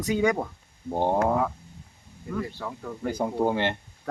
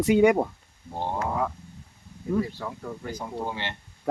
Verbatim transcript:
สี่ได้บ่บ่เป็นเลขสองตัวเลขสองตัวแม่